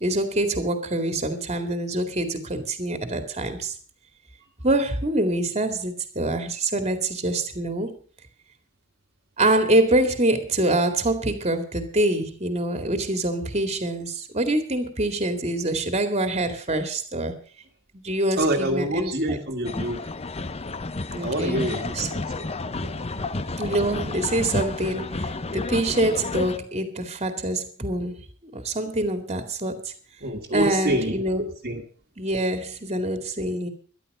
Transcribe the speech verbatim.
It's okay to walk away sometimes, and it's okay to continue other times. Well, anyways, that's it though. I just wanted to just know. And it brings me to our topic of the day, you know, which is on patience. What do you think patience is, or should I go ahead first, or do you want Sounds to like I give me would an want to hear it insight? from your view. I want to hear your Okay. view. You know, they say something, the patient dog ate the fattest bone, or something of that sort. Hmm. Old And, you saying. know, Old saying. yes, it's an old saying.